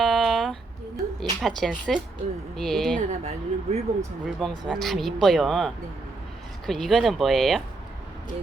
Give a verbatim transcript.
어, 임파첸스? 응, 예. 우리나라 말로는 물봉선. 물봉선 참 이뻐요. 네. 그럼 이거는 뭐예요?